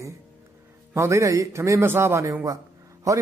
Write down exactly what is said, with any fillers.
မောင်သိန်းတဲ့ကြီးထမင်းမစားပါနဲ့ဦးကွာ